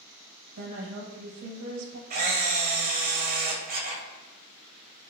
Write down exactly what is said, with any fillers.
Then I hope you feel responsible.